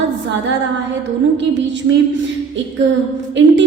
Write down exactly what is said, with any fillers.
बहुत ज़्यादा रहा है। दोनों के बीच में एक इंटी